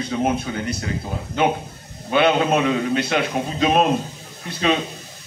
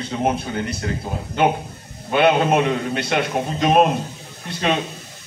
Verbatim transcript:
de monde sur les listes électorales. Donc, voilà vraiment le, le message qu'on vous demande, puisque